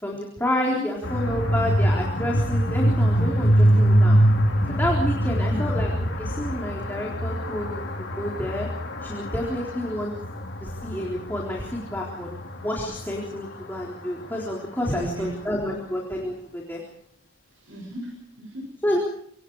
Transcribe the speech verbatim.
from the pride, their phone number, their addresses, everything. I was the only one jotting it down. So that weekend, I felt like, okay, since my director told me to go there, she would definitely want to see a report, my feedback on what she sent me to go and do because of the course I studied. That's why she wanted me to go there. Mm-hmm. So